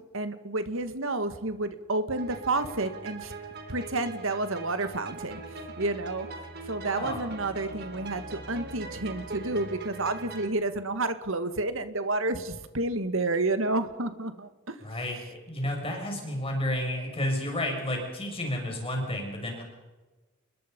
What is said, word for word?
And with his nose, he would open the faucet and pretend that was a water fountain, you know? So that was another thing we had to unteach him to do, because obviously he doesn't know how to close it and the water is just spilling there, you know? Right. You know, that has me wondering, because you're right, like teaching them is one thing, but then